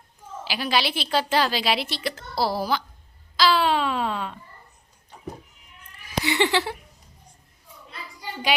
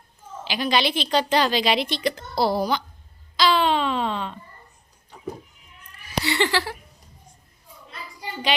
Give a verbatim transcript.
এখন গাড়ি ঠিক করতে হবে, গাড়ি ঠিক করতে। ও মা, আ